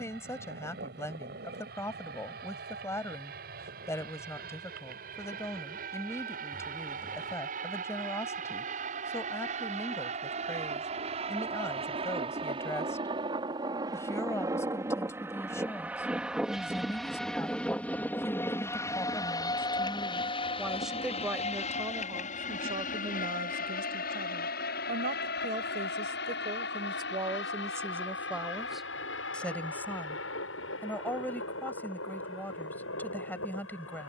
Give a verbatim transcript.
in such a happy blending of the profitable with the flattering, that it was not difficult for the donor immediately to read the effect of a generosity so aptly mingled with praise in the eyes of those he addressed. The Huron was content with the assurance, resuming his pipe, he ordered the proper hands to move. Why should they brighten their tomahawks and sharpen their knives against each other? Are not the pale faces thicker than the swallows in the season of flowers? Setting sun, and are already crossing the great waters to the happy hunting ground.